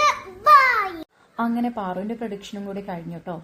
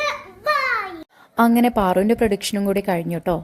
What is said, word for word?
അങ്ങനെ പാറുവിൻ്റെ പ്രൊഡിക്ഷനും കൂടി കഴിഞ്ഞു കേട്ടോ.